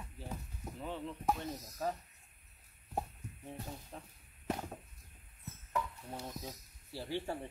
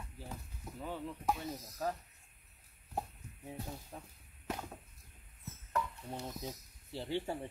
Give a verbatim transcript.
Ya, no, no se puede ni sacar. Miren cómo está. Como los que cierristas le